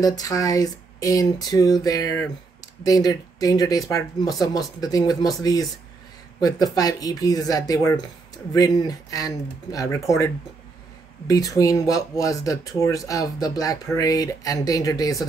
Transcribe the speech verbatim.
the ties into their Danger Danger Days part. Most of most the thing with most of these, with the five E Ps, is that they were written and uh, recorded between what was the tours of the Black Parade and Danger Days. So